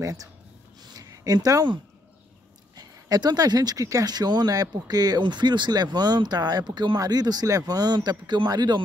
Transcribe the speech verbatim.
dentro. Então, é tanta gente que questiona, é porque um filho se levanta, é porque o marido se levanta, é porque o marido